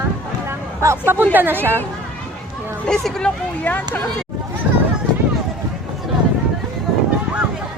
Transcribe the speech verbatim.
Pa papunta na siya. Eh, siguro ko yan.